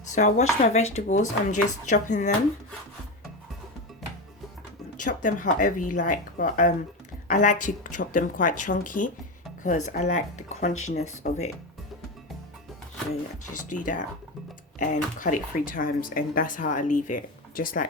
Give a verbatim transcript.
So I washed my vegetables. I'm just chopping them. Chop them however you like, but um, I like to chop them quite chunky because I like the crunchiness of it. So yeah, just do that and cut it three times, and that's how I leave it. Just like